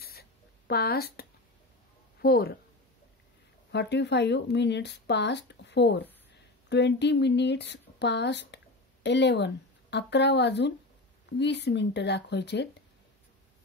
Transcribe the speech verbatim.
past four. forty-five minutes past four. twenty minutes past eleven. अकरा वाजून वीस मिनिटं दाखवायचे.